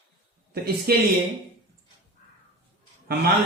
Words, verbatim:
तो इसके लिए हम मान